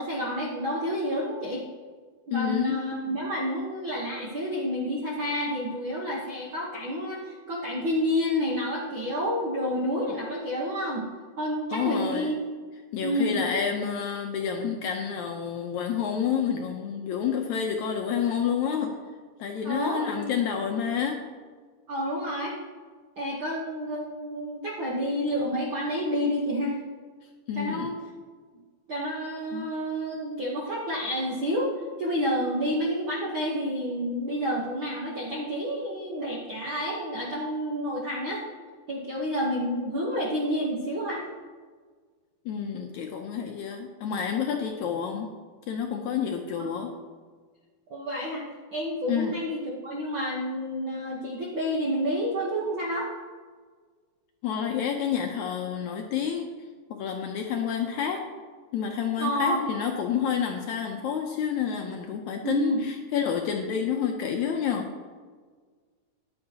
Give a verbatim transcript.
Sài Gòn đây cũng đâu thiếu gì lắm chị. Còn uh, Ừ. nếu mà muốn là lại xíu thì mình đi xa xa thì chủ yếu là sẽ có cảnh có cảnh thiên nhiên này nó có kiểu đồi núi này nó có kiểu đúng không? Còn chắc Đúng mình rồi. đi. Nhiều khi là Ừ. em ờ, bây giờ mình canh là hoàng hôn á, mình còn vừa uống cà phê thì coi được hoàng hôn luôn á. Tại vì nó Ồ, nằm trên đồi mà. ồ đúng rồi. Ê, con chắc là đi lựa mấy quán đấy đi đi chị ha. Ừ. Cho nó cho nó kiểu nó khác lạ một xíu. Chứ bây giờ đi mấy cái quán cà phê thì bây giờ chỗ nào nó chả trang trí đẹp cả ấy ở trong nội thành á, thì kiểu bây giờ mình hướng về thiên nhiên một xíu hả. Ừ, chị cũng nghĩ vậy. À, mà em có thích đi chùa không? Chứ nó cũng có nhiều chùa. Cũng vậy hả, em Ừ. cũng hay đi chụp nhưng mà ờ, chị thích đi thì mình đi thôi chứ không sao đâu. Hoặc là ghé cái nhà thờ nổi tiếng, hoặc là mình đi tham quan thác. Nhưng mà tham quan thác thì Ờ, nó cũng hơi nằm xa thành phố xíu, nên là mình cũng phải tính cái lộ trình đi nó hơi kỹ á nha.